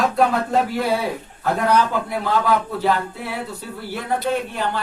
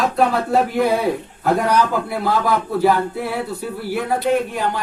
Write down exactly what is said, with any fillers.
आपका मतलब ये है, अगर आप अपने माँ बाप को जानते हैं तो सिर्फ ये न कहे कि हमारे